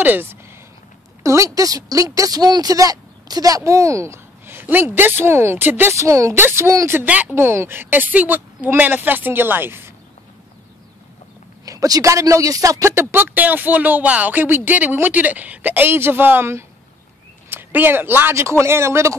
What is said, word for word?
Link this, link this wound to that, to that wound. Link this wound to this wound, this wound to that wound, and see what will manifest in your life. But you got to know yourself. Put the book down for a little while. Okay, we did it. We went through the, the age of um being logical and analytical.